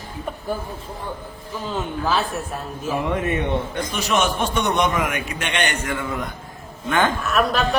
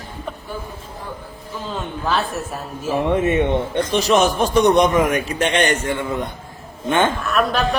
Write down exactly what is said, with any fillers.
মাছে চান দিয়া ওরে ও এত সহজ প্রশ্ন করবো আপনারা কি দেখাই আছে না আমরা